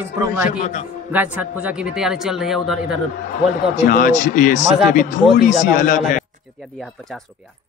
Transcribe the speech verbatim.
Guys Chhath पूजा की भी तैयारी चल रही है उधर। इधर वर्ल्ड कप आज ये स्थिति भी थोड़ी सी अलग है। दिया है पचास रुपया।